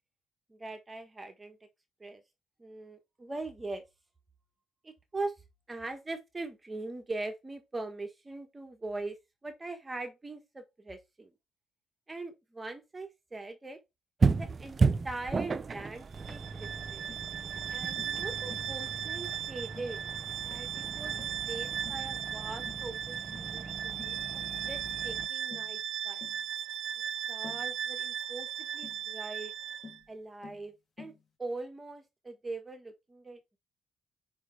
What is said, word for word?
that I hadn't expressed. Hmm, well, yes. It was as if the dream gave me permission to voice what I had been suppressing. And once I said it, the entire landscape shifted. And you know, the coastline faded, and it was replaced by a vast open field beneath a breathtaking night sky. The stars were impossibly bright, alive, and almost uh, they were looking at